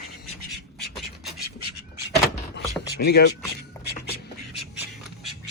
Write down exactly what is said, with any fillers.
In you go.